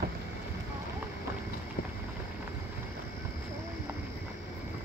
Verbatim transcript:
(no speech)